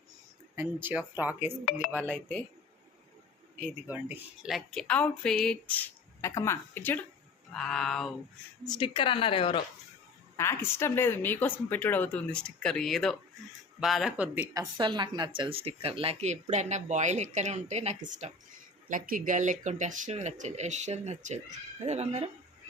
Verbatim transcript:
మంచిగా ఫ్రాక్ వేసుకుంది వాళ్ళైతే. ఇదిగోండి లక్కీ అవుట్ఫిట్. లక్కమ్మా ఇది చూడు. వావ్, స్టిక్కర్ అన్నారు ఎవరో, నాకు ఇష్టం లేదు, మీకోసం పెట్టుడు అవుతుంది స్టిక్కర్. ఏదో బాధ కొద్ది, అస్సలు నాకు నచ్చదు స్టిక్కర్. లక్కీ ఎప్పుడైనా బాయ్ లెక్కనే ఉంటే నాకు ఇష్టం, లక్కీ గర్ల్ లెక్క ఉంటే అస్సలు నచ్చదు, అస్సలు నచ్చదు. అదే బంగారం.